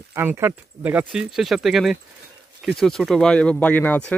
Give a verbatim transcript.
Uncut দেখাচ্ছি। সেই সাথে এখানে কিছু ছোট ভাই এবং বাগিনা আছে।